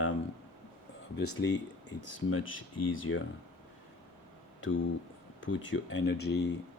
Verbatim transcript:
Um, obviously, it's much easier to put your energy